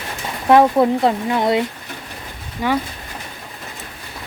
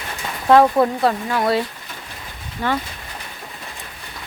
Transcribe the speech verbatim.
เฝ้าฝนก่อนพี่น้องเอ้ยเนาะ